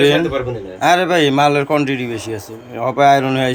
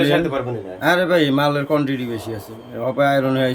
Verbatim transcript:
আরে ভাই মালের কোয়ান্টিটি বেশি আছে, হবে আয়রন